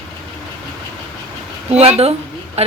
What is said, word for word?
हुआ दो।